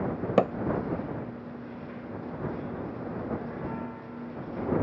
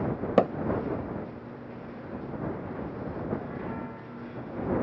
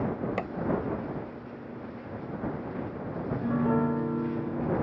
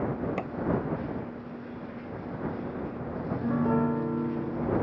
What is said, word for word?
(no speech)